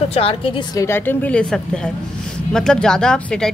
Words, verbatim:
तो चार के जी स्लेट आइटम भी ले सकते हैं। मतलब ज़्यादा आप स्लेट